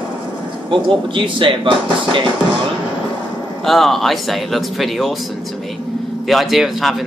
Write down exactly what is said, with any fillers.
Well, what would you say about this game, Marlon? Oh, I say it looks pretty awesome to me. The idea of having